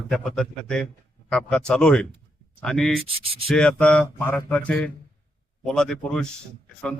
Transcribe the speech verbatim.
त्या पद्धतीने ते कामकाज चालू होईल. आणि जे आता महाराष्ट्राचे पोलादी पुरुष यशवंत